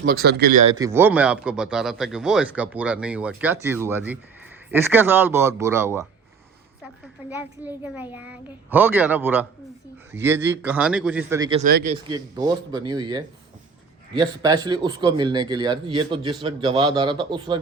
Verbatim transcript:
मकसद के लिए आई थी वो मैं आपको बता रहा था कि वो इसका पूरा नहीं हुआ। क्या चीज़ हुआ जी? इसके साथ बहुत बुरा हुआ। पंजाब से लेके मैं यहाँ गए। हो गया ना बुरा? ये जी कहानी कुछ इस तरीके से है कि इसकी एक दोस्त बनी हुई है, ये स्पेशली उसको मिलने के लिए आ रही थी। ये तो जिस वक्त जवाद आ रहा था उस वक्त